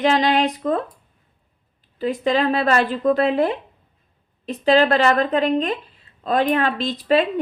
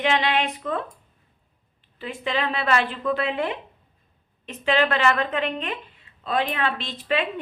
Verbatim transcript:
जाना है इसको। तो इस तरह हमें बाजू को पहले इस तरह बराबर करेंगे और यहाँ बीच पे